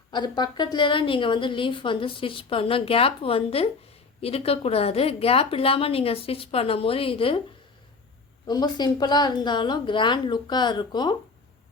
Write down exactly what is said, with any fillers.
அது பக்கத்துலலாம் நீங்கள் வந்து லீஃப் வந்து ஸ்டிச் பண்ணணும். கேப் வந்து இருக்கக்கூடாது. கேப் இல்லாமல் நீங்கள் ஸ்டிச் பண்ணும் போது இது ரொம்ப சிம்பிளாக இருந்தாலும் கிராண்ட் லுக்காக இருக்கும்.